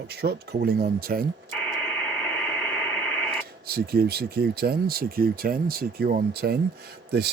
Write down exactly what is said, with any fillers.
Foxtrot calling on ten. C Q, C Q ten, C Q ten, C Q on ten. This